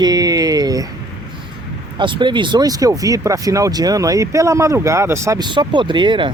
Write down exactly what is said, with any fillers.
E as previsões que eu vi para final de ano aí, pela madrugada, sabe, só podreira.